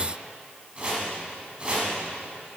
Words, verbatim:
(no speech)